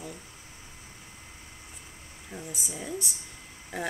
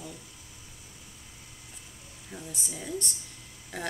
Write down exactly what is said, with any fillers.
how this is. Uh,